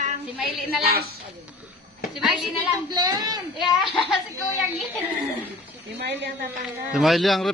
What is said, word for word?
Si Maylin na lang. Si Maylin na lang. Yeah, si Kuya Gin. Si Maylin ang tatanggal. Si Maylin ang